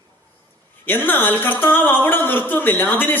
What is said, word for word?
എന്നാൽ കർത്താവ് അവിടെ നിർത്തുന്നില്ല. അതിന്